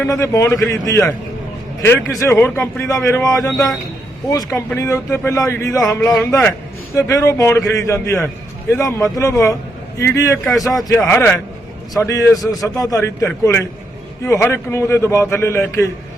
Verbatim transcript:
ਇਹਨਾਂ ਦੇ ਬੌਂਡ ਖਰੀਦਦੀ ਹੈ, ਫਿਰ ਕਿਸੇ ਹੋਰ ਕੰਪਨੀ ਦਾ ਵੇਰਵਾ ਆ ਜਾਂਦਾ ਹੈ, ਉਸ ਕੰਪਨੀ ਦੇ ਉੱਤੇ ਪਹਿਲਾਂ ਈਡੀ ਦਾ ਹਮਲਾ ਹੁੰਦਾ ਹੈ ਤੇ ਫਿਰ ਉਹ ਬੌਂਡ ਖਰੀਦ ਜਾਂਦੀ ਹੈ। ਇਹਦਾ ਮਤਲਬ ਈਡੀ ਇੱਕ ਐਸਾ ਹਥਿਆਰ ਹੈ ਸਾਡੀ ਇਸ ਸੱਤਾਧਾਰੀ ਧਿਰ ਕੋਲੇ ਕਿ ਉਹ ਹਰ ਇੱਕ ਨੂੰ ਉਹਦੇ ਦਬਾਅ ਥੱਲੇ ਲੈ ਕੇ